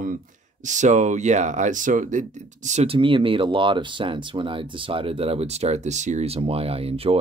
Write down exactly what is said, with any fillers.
Um, so yeah, I, so it, so to me, it made a lot of sense when I decided that I would start this series and why I enjoy